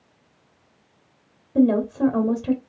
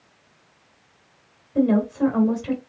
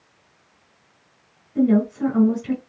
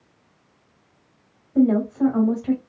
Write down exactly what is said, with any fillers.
The notes are almost